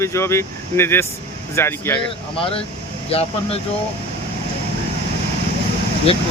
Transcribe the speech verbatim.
जो भी निर्देश जारी किया गया, हमारे ज्ञापन में जो एक